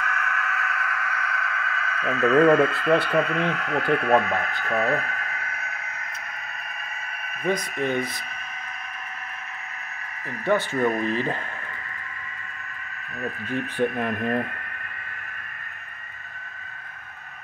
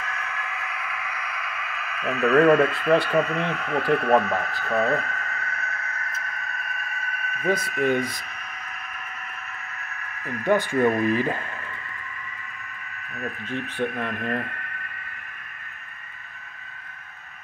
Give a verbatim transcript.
And the Railroad Express Company will take one boxcar. This is industrial weed. I got the Jeep sitting on here.